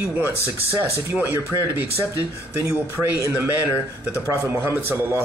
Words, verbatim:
you want success, if you want your prayer to be accepted, then you will pray in the manner that the Prophet Muhammad sallallahu